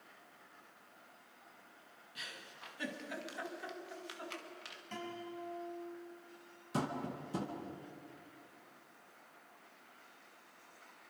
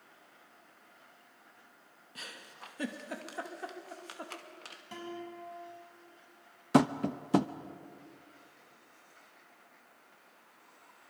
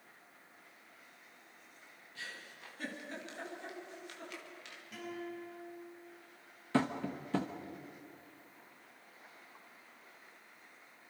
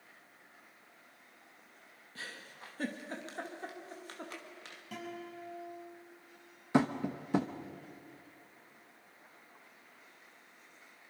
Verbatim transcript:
(no speech)